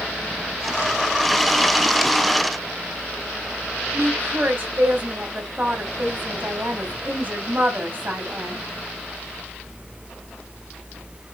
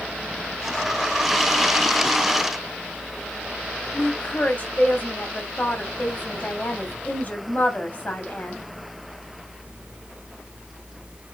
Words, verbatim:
My courage fails me at the thought of facing Diana's injured mother, sighed Anne.